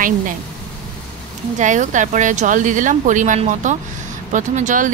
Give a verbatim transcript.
Time নেয়। যাই হোক, তারপরে জল দিয়ে দিলাম পরিমাণ মতো। প্রথমে জল